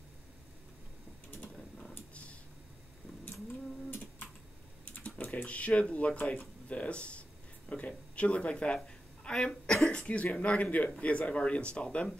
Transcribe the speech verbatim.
Okay, should look like this. Okay, should look like that. I am, excuse me, I'm not going to do it because I've already installed them.